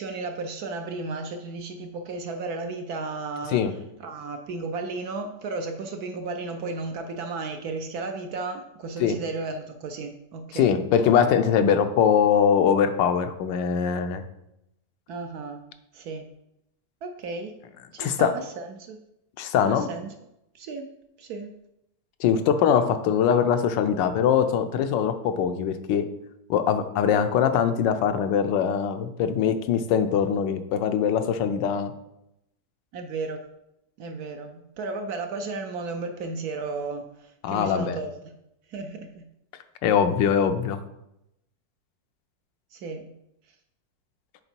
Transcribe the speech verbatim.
la persona prima, cioè tu dici tipo che salvare la vita Sì, a Pinco Pallino, però se questo Pinco Pallino poi non capita mai che rischia la vita, questo sì, desiderio è andato così, sì, ok. perché poi altrimenti sarebbero un po' overpower come... Ah, sì. Ok, ci Ci sta, ha sta, senso. ci sta, Ha no? senso. Sì, sì. Sì, purtroppo non ho fatto nulla per la socialità, però so- tre sono troppo pochi perché oh, av- avrei ancora tanti da farne per, eh, per me e chi mi sta intorno, che poi farli per la socialità. È vero, è vero. Però vabbè, la pace nel mondo è un bel pensiero che Ah, mi sono vabbè, tolta. è ovvio, è ovvio. Sì.